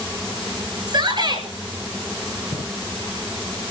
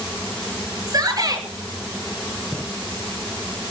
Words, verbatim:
Stop it!